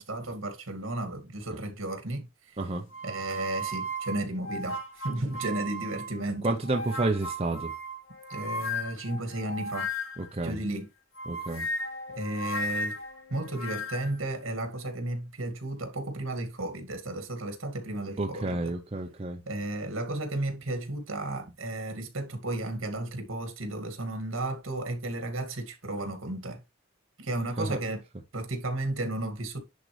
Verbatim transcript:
stato a Barcellona per giusto tre giorni. Ah. E sì, ce n'è di movida, ce n'è di divertimento. Quanto tempo fa sei stato? Eh, cinque sei anni fa, Ok, giù di lì. ok. È molto divertente e la cosa che mi è piaciuta poco prima del Covid, è stata, è stata l'estate prima del Ok, Covid. ok, ok. Eh, la cosa che mi è piaciuta eh, rispetto poi anche ad altri posti dove sono andato è che le ragazze ci provano con te, che è una cosa che praticamente non ho vissuto,